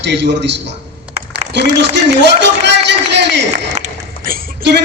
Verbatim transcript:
स्टेजवर दिसला. तुम्ही नुसती निवडणूक नाही जिंकलेली, तुम्ही